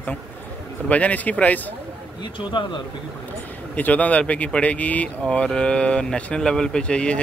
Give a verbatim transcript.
और भाईजान इसकी प्राइस ये चौदह हज़ार रुपये की पड़ेगी। ये चौदह हज़ार रुपये की पड़ेगी और नेशनल लेवल पे चाहिए है।